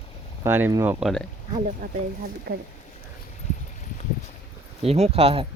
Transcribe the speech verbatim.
પાણી ન પડે. હાલો આપણે ચાલુ કરી. એ શું ખા